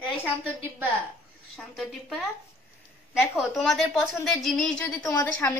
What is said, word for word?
এই শান্ত ডিব্বা, শান্ত ডিব্বা, দেখো তোমাদের পছন্দের জিনিস যদি তোমাদের সামনে